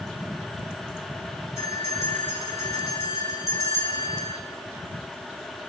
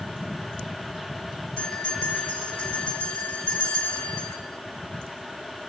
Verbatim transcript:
(no speech)